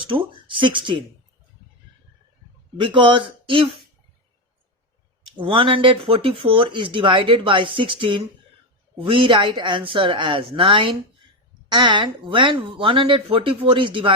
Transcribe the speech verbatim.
to sixteen. Because if one hundred forty-four is divided by sixteen, we write answer as nine, and when one hundred forty-four is divided